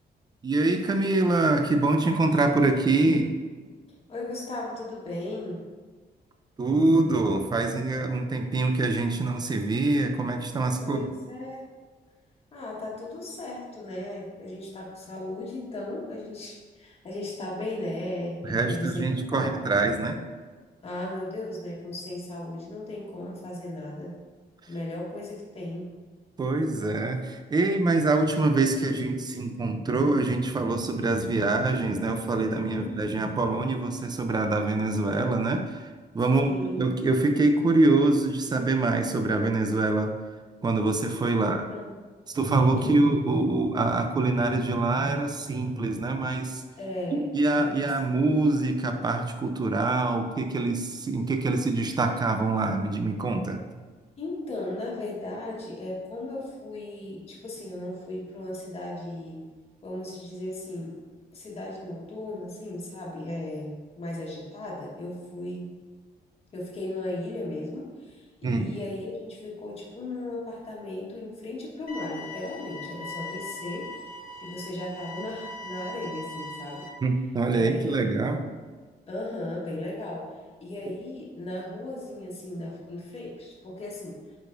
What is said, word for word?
E aí, Camila, que bom te encontrar por aqui. Oi, Gustavo, tudo bem? Tudo. Faz eh, um tempinho que a gente não se via. Como é que estão as Pois coisas? é. Ah, tá tudo certo, né? A gente tá com saúde, então a gente, a gente tá bem, O né? resto a gente corre Sem... atrás, né? Ah, meu Deus, né? Com sem saúde não tem como fazer nada. Melhor coisa que tem. Pois é. Ei, mas a última vez que a gente se encontrou, a gente falou sobre as viagens, né? Eu falei da minha viagem à Polônia e você sobre a da Venezuela, né? Vamos, Sim. eu, eu fiquei curioso de saber mais sobre a Venezuela quando você foi lá. Tu falou que o, o- a, a culinária de lá era simples, né? Mas É, e a, e a música, a parte cultural, o que que eles, em que que eles se destacavam lá? Me, me conta. então, na verdade, é como eu fui, tipo assim, eu não fui para uma cidade, vamos dizer assim, cidade noturna, assim, sabe? É mais agitada. Eu fui Eu fiquei numa ilha mesmo, e Hum. aí a gente ficou, tipo, num apartamento em frente para o mar, literalmente. Era só descer e você já tava na, na areia, assim, sabe? Hum. Olha aí que Aí, legal. aham, bem legal. E aí, na ruazinha, assim, na, em frente, porque assim,